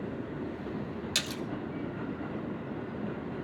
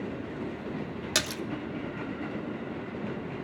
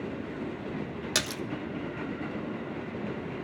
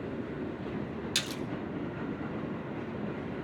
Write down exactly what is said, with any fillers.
(no speech)